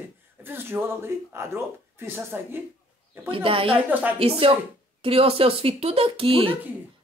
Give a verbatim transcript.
Eu fiz o tijolo ali, a droga, fiz essa aqui. Depois e daí, não, daí, e o senhor criou seus filhos tudo aqui? Tudo aqui.